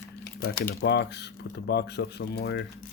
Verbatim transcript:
back in the box, put the box up somewhere.